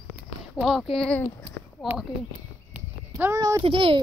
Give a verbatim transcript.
walking, walking. I don't know what to do.